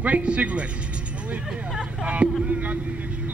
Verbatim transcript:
Great cigarettes. Um,